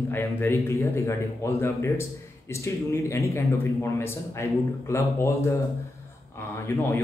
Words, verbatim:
I am very clear regarding all the updates. Still you need any kind of information, I would club all the uh, you know